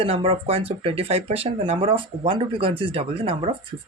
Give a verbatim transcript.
the number of coins of twenty-five percent, the number of one rupee coins is double the number of fifty.